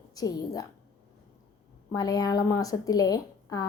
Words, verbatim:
ചെയ്യുക. മലയാള മാസത്തിലെ